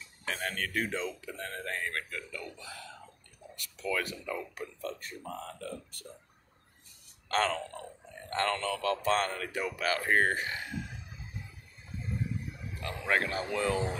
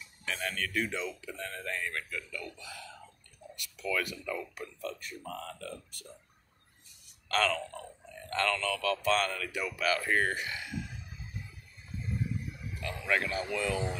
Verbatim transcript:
And then you do dope, and then it ain't even good dope. You know, it's poison dope and fucks your mind up. So I don't know, man. I don't know if I'll find any dope out here. I don't reckon I will.